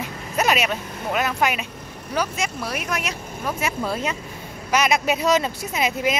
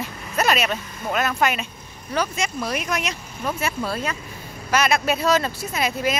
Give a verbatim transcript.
Rất là đẹp này, bộ đang phay này. Lốp dép mới các bác nhé, lốp dép mới nhá. Và đặc biệt hơn là chiếc xe này thì bên em